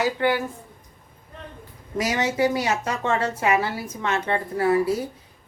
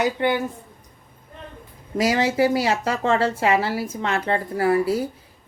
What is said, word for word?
Hi friends, మేమైతే మీ అత్త కోడలు ఛానల్ నుంచి మాట్లాడుతున్నామండి.